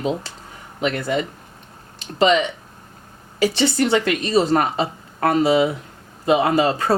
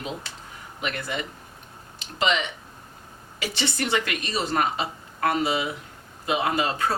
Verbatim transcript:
like I said, but it just seems like their ego's not up on the, the on the approach.